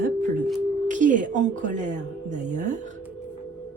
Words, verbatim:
qui est en colère d'ailleurs.